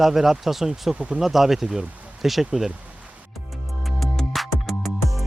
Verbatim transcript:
ve Rehabilitasyon Yüksek Okulu'na davet ediyorum. Teşekkür ederim.